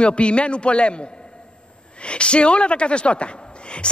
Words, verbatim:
Ομοιοποιημένου πολέμου σε όλα τα καθεστώτα.